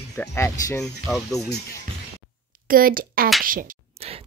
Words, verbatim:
The action of the week. Good action.